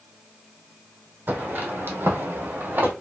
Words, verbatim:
(no speech)